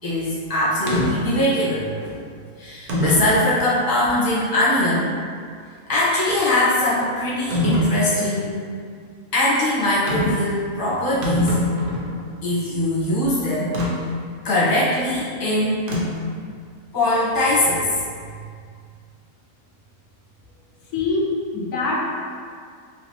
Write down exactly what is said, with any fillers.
is absolutely debatable. The sulfur compounds in onion actually have some pretty interesting antimicrobial properties if you use them correctly in poultices. See that